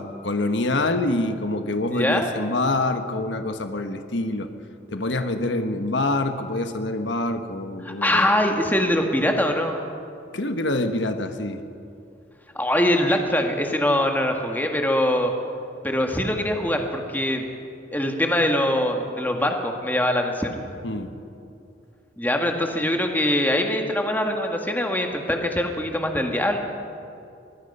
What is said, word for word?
colonial y como que vos venías en barco, una cosa por el estilo. Te podías meter en, en barco, podías andar en barco. Ay, ¿es el de los piratas o no? Creo que era de piratas, sí. Ay, el Black Flag, ese no, no lo jugué, pero pero sí lo quería jugar porque el tema de, lo, de los barcos me llamaba la atención. Mm. Ya, pero entonces yo creo que ahí me diste unas buenas recomendaciones, voy a intentar cachar un poquito más del diablo.